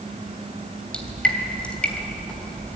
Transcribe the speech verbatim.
(no speech)